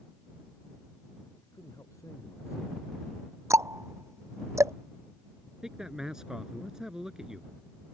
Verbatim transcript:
Couldn't help saying. Take that mask off and let's have a look at you.